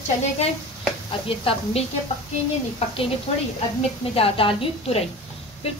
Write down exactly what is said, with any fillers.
चले गए। अब ये तब मिल के पकेंगे, नहीं पकेंगे थोड़ी। अब मैं इसमें डाल रही हूँ तुरई।